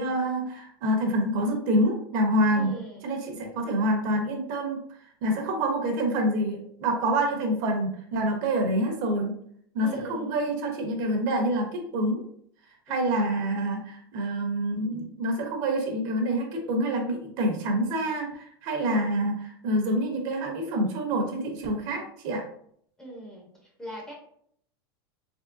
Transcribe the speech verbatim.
ơ, ờ, thành phần có dược tính đàng hoàng, cho Ừm. nên chị sẽ có thể hoàn toàn yên tâm là sẽ không có một cái thành phần gì bảo có bao nhiêu thành phần là nó kê ở đấy hết rồi. Nó sẽ không Ừm. gây cho chị những cái vấn đề như là kích ứng, hay là, ờm, nó sẽ không gây cho chị những cái vấn đề hay kích ứng hay là bị tẩy trắng da, hay là, ờ, giống như những cái hãng mỹ phẩm trôi nổi trên thị trường khác chị ạ. Ừm, là cái